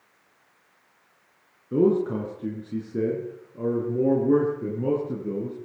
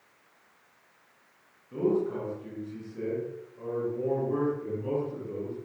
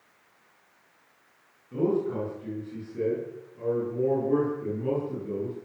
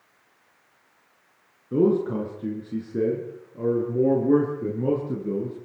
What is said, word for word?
Those costumes, he said, are more worth than most of those